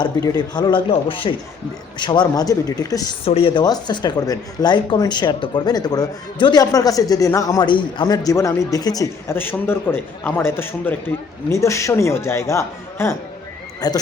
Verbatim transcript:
আর ভিডিওটি ভালো লাগলে অবশ্যই সবার মাঝে ভিডিওটি একটু ছড়িয়ে দেওয়ার চেষ্টা করবেন, লাইক কমেন্ট শেয়ার তো করবেন। এতে করে যদি আপনার কাছে যদি না আমার এই আমার জীবনে আমি দেখেছি এত সুন্দর করে আমার এত সুন্দর একটি নিদর্শনীয় জায়গা, হ্যাঁ